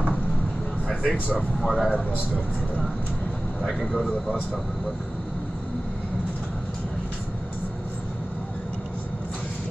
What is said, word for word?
I think so, from what I understood. I can go to the bus stop and look.